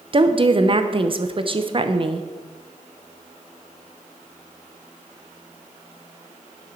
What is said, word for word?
Don't do the mad things with which you threaten me.